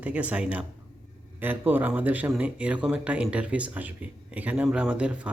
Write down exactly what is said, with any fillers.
থেকে sign up. এরপর আমাদের সামনে এরকম একটা ইন্টারফেস আসবে। এখানে আমরা আমাদের